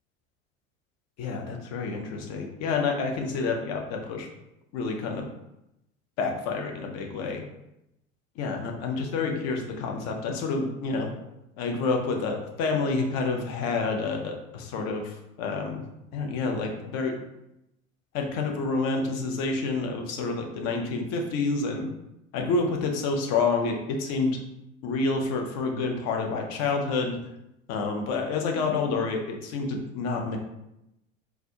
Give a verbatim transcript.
Yeah, that's very interesting. Yeah, and I I can see that, yeah, that push really kind of backfiring in a big way. Yeah, and I'm I'm just very curious the concept. I sort of, you know, I grew up with a family who kind of had a, a sort of, um, yeah, yeah, like very had kind of a romanticization of sort of like the nineteen fifties, and I grew up with it so strong. It it seemed real for for a good part of my childhood. Um, but as I got older, it, it seemed to not